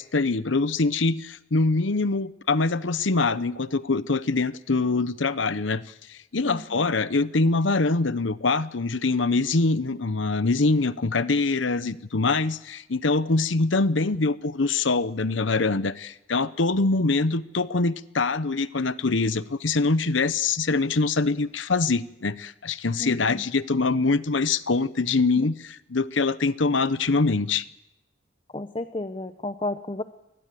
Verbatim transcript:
ali, pra eu sentir, no mínimo, a mais aproximado enquanto eu co tô aqui dentro do do trabalho, né. E lá fora eu tenho uma varanda no meu quarto, onde eu tenho uma mesin uma mesinha com cadeiras e tudo mais, então eu consigo também ver o pôr do sol da minha varanda. Então a todo momento tô conectado ali com a natureza, porque se eu não tivesse, sinceramente eu não saberia o que fazer, né. Acho que a ansiedade Uhum. iria tomar muito mais conta de mim do que ela tem tomado ultimamente. Com certeza, concordo com vo